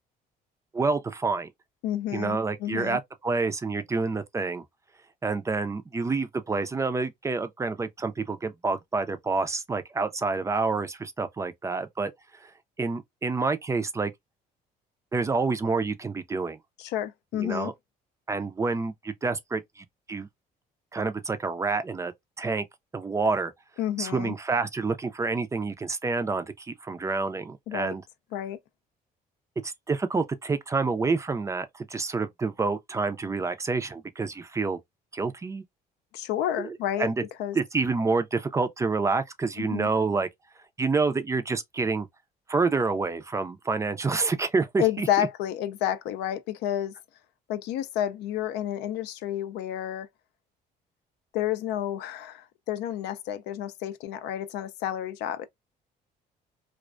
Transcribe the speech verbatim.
well-defined, you know, Mhm, like, you're mhm. at the place and you're doing the thing, and then you leave the place, and I mean, g uh, granted, like, some people get bugged by their boss, like, outside of hours for stuff like that, but in in my case, like, there's always more you can be doing, Sure, you mhm. know? And when you're desperate, you you kind of it's like a rat in a tank of water, Mhm. swimming faster, looking for anything you can stand on to keep from drowning, and Right, right. it's difficult to take time away from that to just sort of devote time to relaxation because you feel guilty, Sure, right, and it's because it's even more difficult to relax 'cause you Mhm. know, like, you know that you're just getting further away from financial security. Exactly, exactly, right, because, like you said, you're in an industry where there's no there's no nest egg, there's no safety net, right? It's not a salary job. It